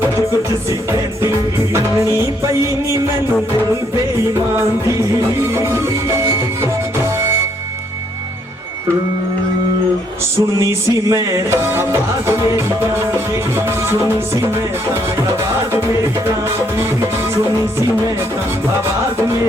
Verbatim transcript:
ਕੁਝ ਕੁਝ ਸੀ ਕਹਿੰਦੀ ਨੀ ਪਈ ਨੀ ਮੈਨੂੰ ਦਿਲ ਬੇਈਮਾਨ ਦੀ ਸੁਣਨੀ ਸੀ ਮੈਂ ਆਵਾਜ਼ ਮੇਰੀ ਜਾਨ ਦੀ ਸੁਣਨੀ ਸੀ ਮੈਂ ਤਾਂ ਆਵਾਜ਼ ਮੇਰੀ ਜਾਨ ਦੀ ਸੁਣਨੀ ਸੀ ਮੈਂ ਤਾਂ ਆਵਾਜ਼ ਮੇਰੀ